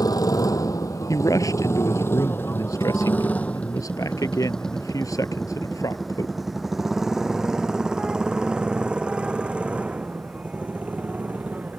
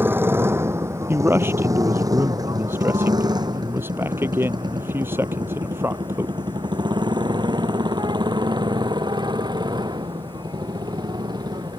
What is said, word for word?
He rushed into his room in his dressing gown and was back again in a few seconds in a frock coat.